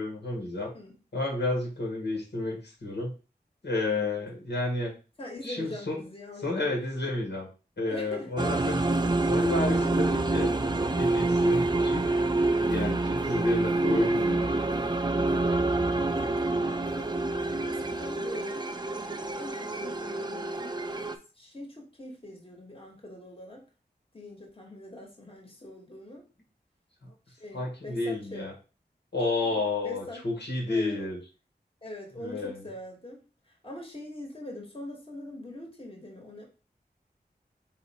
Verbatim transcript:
O güzel. Hımm. Ama birazcık konuyu değiştirmek istiyorum. Eee, yani, Ha, şimdi izlemeyeceğim son diziyi, son anladım. evet, izlemeyeceğim. Eee, onun onun haricinde peki, senin Türk, yani, Türk dizilerinde favorin neler? Türk en sevdiğim, eee, şeyi çok keyifle izliyordum bir Ankaralı olarak. Deyince tahmin edersin hangisi olduğunu. Şey, Hâkim Behzat değilim Ç. ya. O! Behzat Çok Ç. iyidir. Evet, onu çok Evet. severdim ama şeyini izlemedim. Sonra sanırım Blue TV'de mi o ne